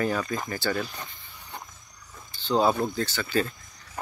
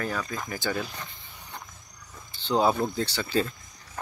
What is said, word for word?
यहाँ पे नेचुरल। सो आप लोग देख सकते हैं